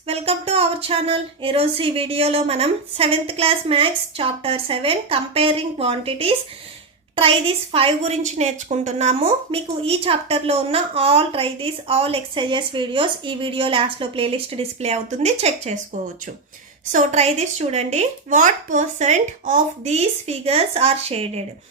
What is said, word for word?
Welcome to our channel. ఈరోజు ఈ వీడియోలో మనం seventh class maths chapter seven comparing quantities try this five గురించి నేర్చుకుంటున్నాము. మీకు ఈ చాప్టర్లో ఉన్న all try this all exercises videos ఈ వీడియో లాస్ట్లో ప్లేలిస్ట్ డిస్ప్లే అవుతుంది, చెక్ చేసుకోవచ్చు. సో ట్రై దిస్ చూడండి. What percent of these figures are shaded?